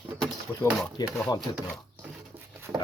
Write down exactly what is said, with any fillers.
ผู้ชมบ่เพียงแค่ห้อนถึกเนาะ